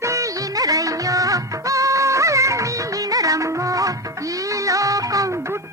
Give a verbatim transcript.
(no speech)